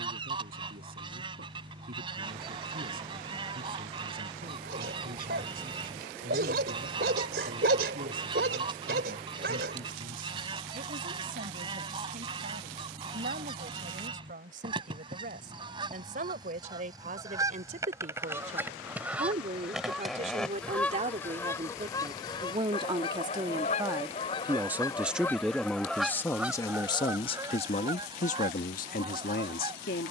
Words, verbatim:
the daughters of the Ascendant Cook, he deployed for Kiyosa with four thousand players and three thousand. And then the It was an assemblage of distinct bodies, none of which had any strong sympathy with the rest, and some of which had a positive antipathy for each other. On wounds, the partition would undoubtedly have inflicted a wound on the Castilian pride. He also distributed among his sons and their sons his money, his revenues, and his lands. Gained